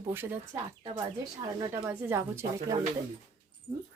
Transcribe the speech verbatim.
বসে যাচ্ছে, আটটা বাজে, সাড়ে নটা বাজে যাবো ছেলেকে আনতে।